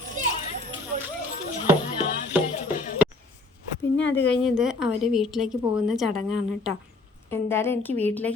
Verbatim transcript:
പിന്നെ അത് കഴിഞ്ഞത് അവർ വീട്ടിലേക്ക് പോകുന്ന ചടങ്ങാണ് കേട്ടോ. എന്തായാലും എനിക്ക് വീട്ടിലേക്ക്